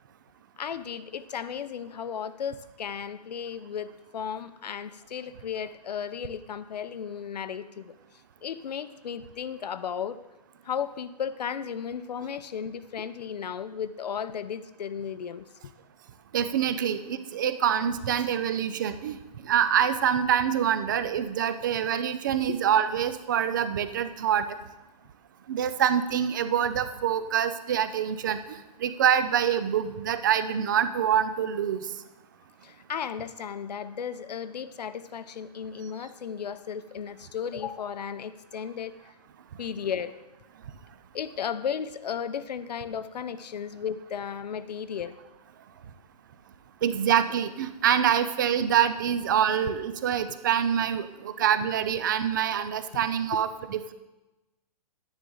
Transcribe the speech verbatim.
I did. It's amazing how authors can play with form and still create a really compelling narrative. It makes me think about how people consume information differently now with all the digital mediums. Definitely, it's a constant evolution. Uh, I sometimes wonder if that evolution is always for the better thought. There's something about the focused attention required by a book that I do not want to lose. I understand that there's a deep satisfaction in immersing yourself in a story for an extended period. It uh, builds a different kind of connections with the material. Exactly, and I felt that is also expand my vocabulary and my understanding of different